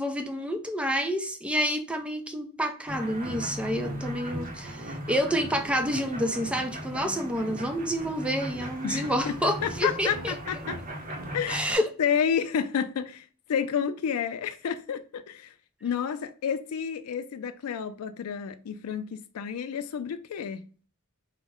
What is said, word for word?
envolvido muito mais, e aí tá meio que empacado nisso. Aí eu tô meio... Eu tô empacado junto, assim, sabe? Tipo, nossa, Mona, vamos desenvolver, e ela não desenvolve. Sei, sei como que é. Nossa, esse, esse da Cleópatra e Frankenstein, ele é sobre o quê?